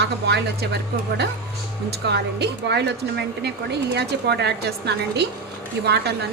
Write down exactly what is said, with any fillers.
బాగా బాయిల్ వచ్చే వరకు కూడా ఉంచుకోవాలండి. బాయిల్ వచ్చిన వెంటనే కూడా ఇలాచీ పౌడర్ యాడ్ చేస్తున్నానండి ఈ వాటర్లో.